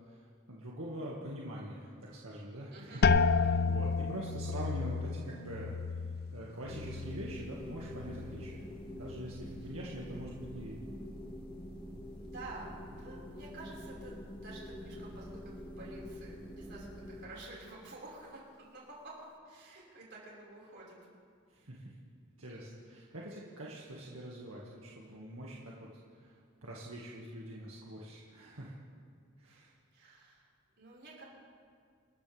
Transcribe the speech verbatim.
другого понимания, так скажем, да? Вот. И просто сравнивая вот эти как бы э, классические вещи, да, ты можешь понять отличия. Даже если внешне это может быть не видно. Да, ну, мне кажется, это даже так немножко подход как в полиции. Не знаю, сколько это хорошо или плохо, но когда как бы выходит. Интересно. Как эти качества себя развивать, вот, чтобы мощь так вот просвечивать людей насквозь? Ну, мне